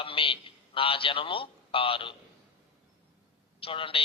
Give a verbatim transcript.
నమ్మి నా జనము కారు. చూడండి,